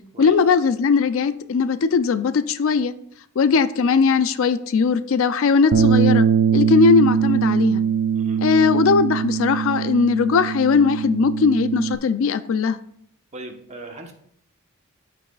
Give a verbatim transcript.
ولما بقى الغزلان رجعت النباتات اتظبطت شوية، ورجعت كمان يعني شوية طيور كده وحيوانات صغيرة اللي كان يعني معتمد عليها. اهم. آه وده وضح بصراحة إن رجوع حيوان واحد ممكن يعيد نشاط البيئة كلها. طيب آآ هل